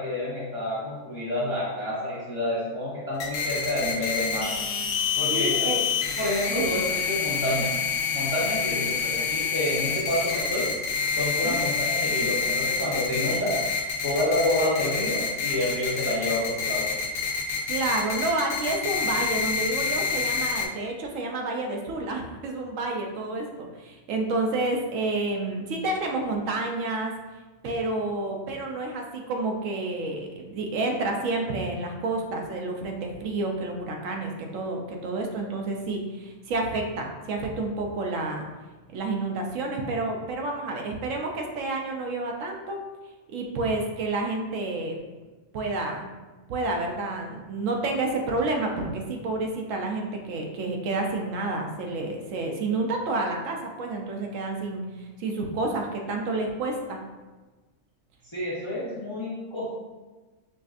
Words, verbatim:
que deben estar construidas las casas y ciudades, supongo que están muy cerca del nivel del mar. Porque Sí, aquí, por ejemplo, puede ser que montañas, montañas y desiertos. Aquí, eh, en este cuadro que estoy, son puras montañas y ríos. Entonces, cuando se inunda, toda el agua va hacia el río y el río se la lleva por otro lado. claro, no, aquí es un valle, donde vivo yo se llama, de hecho se llama Valle de Sula, es un valle todo esto. Entonces, eh, sí tenemos montañas, pero, pero no es así como que di- entra siempre en las costas, en los frentes fríos, que los huracanes, que todo, que todo esto, entonces sí, sí afecta, sí afecta un poco la, las inundaciones, pero, pero vamos a ver, esperemos que este año no llueva tanto y pues que la gente pueda, pueda, ¿verdad? No tenga ese problema, porque sí, pobrecita la gente que, que queda sin nada, se le se, se inunda toda la casa, pues entonces quedan sin, sin sus cosas que tanto les cuesta. Sí, eso es muy